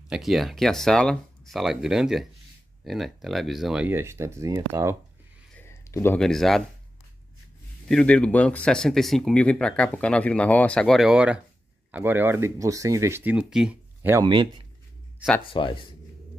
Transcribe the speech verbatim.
Aqui, ó, aqui é a sala, sala grande, ó. Vendo, né? Televisão aí, a estantezinha e tal. Tudo organizado. Tira o dedo do banco, sessenta e cinco mil, vem pra cá pro canal Viro na Roça. Agora é hora, agora é hora de você investir no que realmente satisfaz.